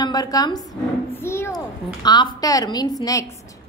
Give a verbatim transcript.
Number comes zero. After means next.